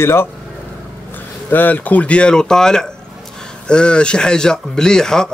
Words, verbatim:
الكول ديالو طالع، شي حاجه مليحه.